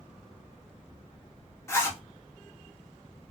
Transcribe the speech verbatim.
(no speech)